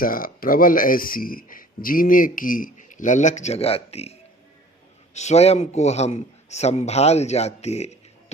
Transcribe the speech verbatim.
आस्था प्रबल ऐसी जीने की ललक जगाती। स्वयं को हम संभाल जाते